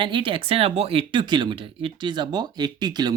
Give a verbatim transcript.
and it extends above eighty kilometers. It is above eighty kilometers.